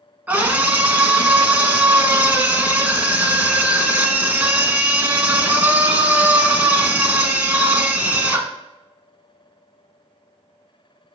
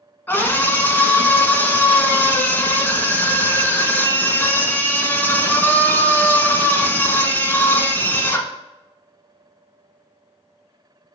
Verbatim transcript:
(no speech)